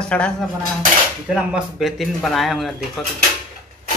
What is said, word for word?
सड़ा सा बना है, इतना मस्त बेहतरीन बनाया हुआ देखो तो।